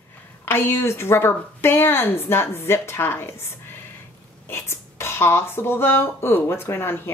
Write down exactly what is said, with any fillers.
I used rubber bands, not zip ties. It's possible though. Ooh, what's going on here?